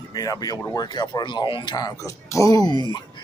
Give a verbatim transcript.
You may not be able to work out for a long time because boom,